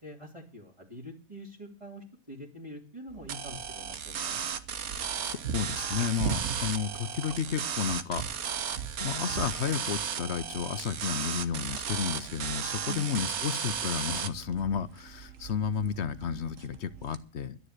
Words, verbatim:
で、朝日を浴びるっていう習慣を一つ入れてみるっていうのもいいかもしれませんね。そうですね。まあ、あの、時々結構なんか、まあ、朝早く起きたら一応朝日が見るようにしてるんですけども、そこでもう寝過ごしてるからもうそのまま、そのままみたいな感じの時が結構あって、